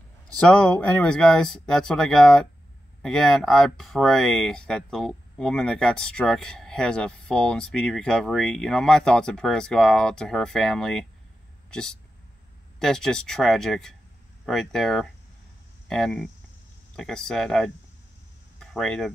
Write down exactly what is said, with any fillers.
So anyways, guys, that's what I got. Again, I pray that the woman that got struck has a full and speedy recovery. You know, my thoughts and prayers go out to her family. Just, that's just tragic right there. And like I said, I pray that